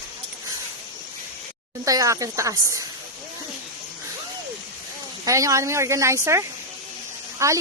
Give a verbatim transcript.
Doon tayo aking taas. Ayan yung aming organizer.